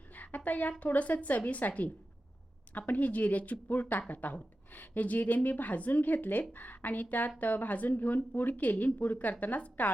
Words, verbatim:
आता यात थोडंसं चवीसाठी आपण ही जिऱ्याची पूड टाकत आहोत. हे जिरे मी भाजून घेतलेत आणि त्यात भाजून घेऊन पूड केली. पूड करतानाच काळ